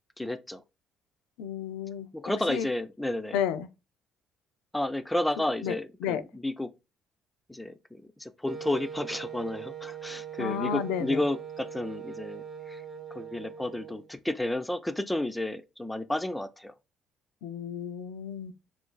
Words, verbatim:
긴 했죠. 음 뭐 그러다가 혹시 이제 네네네. 네. 아 네 그러다가 네 이제 그 네. 미국 이제 그 이제 본토 힙합이라고 하나요? 그 아 미국 네네. 미국 같은 이제 거기 래퍼들도 듣게 되면서 그때 좀 이제 좀 많이 빠진 것 같아요. 음.